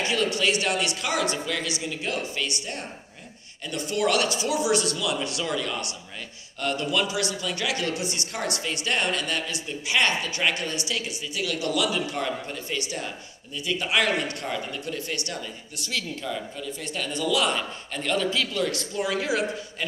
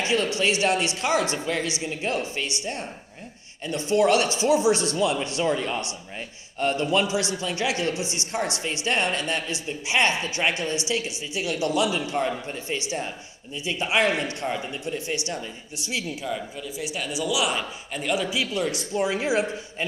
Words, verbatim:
Dracula plays down these cards of where he's going to go, face down, right? And the four others, four versus one, which is already awesome, right? Uh, the one person playing Dracula puts these cards face down, and that is the path that Dracula has taken. So they take like the London card and put it face down. And they take the Ireland card, and they put it face down. They take the Sweden card and put it face down. And there's a line, and the other people are exploring Europe, and